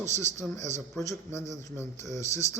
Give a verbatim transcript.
system as a project management uh, system.